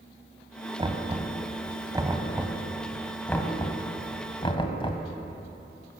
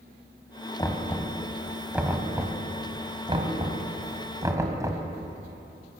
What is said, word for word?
(no speech)